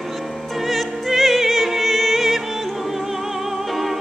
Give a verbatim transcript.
(no speech)